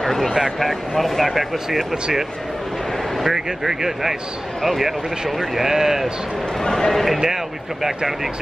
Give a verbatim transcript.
Our little backpack, model the backpack. Let's see it. Let's see it. Very good. Very good. Nice. Oh yeah, over the shoulder. Yes. And now we've come back down to the exhibit.